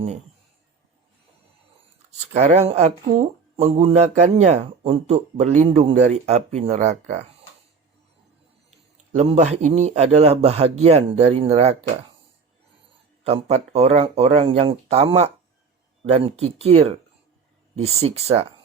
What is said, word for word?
ini. Sekarang aku menggunakannya untuk berlindung dari api neraka. Lembah ini adalah bahagian dari neraka, tempat orang-orang yang tamak dan kikir disiksa.